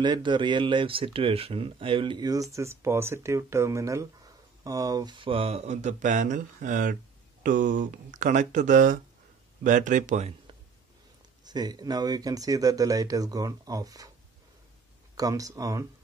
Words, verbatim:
Let the real life situation, I will use this positive terminal of uh, the panel uh, to connect to the battery point. See, now you can see that the light has gone off, comes on,